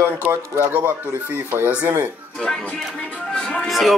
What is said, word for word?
Done cut, we are go back to the FIFA, you see me? Mm-hmm. See how